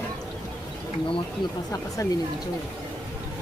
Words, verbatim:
Hanggang makita pasapasan din ng ito.